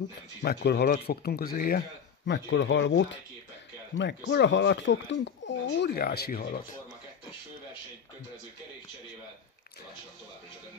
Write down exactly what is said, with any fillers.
Mekkora halat fogtunk az éjjel? Mekkora hal volt? Mekkora halat fogtunk? Óriási halat.